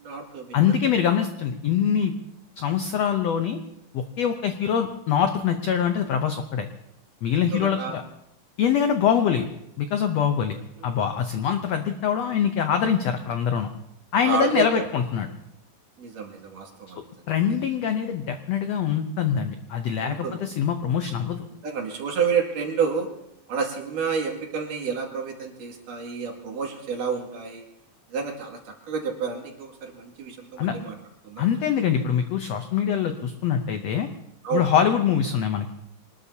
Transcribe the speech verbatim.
అందుకే మీరు గమనించండి. ఇన్ని సంవత్సరాల్లోని ఒకే ఒక్క హీరో నార్త్‌కి నచ్చాడు అంటే 'ప్రభాస్' ఒక్కడే. మిగిలిన హీరోలకు కూడా. ఎందుకంటే 'బాహుబలి' బికాస్ ఆఫ్ 'బాహుబలి.' ఆ బా ఆ సినిమా అంత పెద్ద హిట్ అవ్వడం ఆయనకి ఆదరించారు అక్కడ అందరూను. ఆయన దాన్ని నిలబెట్టుకుంటున్నాడు. నిజం. నిజం. సో, వాస్తవం. ట్రెండింగ్ అనేది డెఫినిట్‌గా ఉంటుందండి. అది ఉంటుంది. లేకపోతే సినిమా ప్రమోషన్ అవ్వదు. నిజంగండి. సోషల్ మీడియా ట్రెండు మన సినిమా ఎంపికల్ని ఎలా ప్రభావితం చేస్తాయి? ఆ ప్రమోషన్స్ ఎలా ఉంటాయి? నిజంగా చాలా చక్కగా చెప్పారండి. ఇంకొకసారి మంచి విషయంతో అన్న మళ్ళీ మాట్లాడుకుందాం. అంతెందుకండి ఇప్పుడు మీకు సోషల్ మీడియాలో చూసుకున్నట్టయితే ఇప్పుడు అవును. హాలీవుడ్ మూవీస్ ఉన్నాయి మనకి.